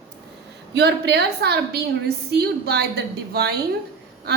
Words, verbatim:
Your prayers are being received by the divine